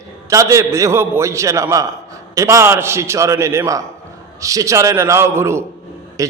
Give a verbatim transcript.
যাদের দেহ বইছে নামা, এবার শ্রী চরণে নেমা, শ্রী চরণে নাও গুরু।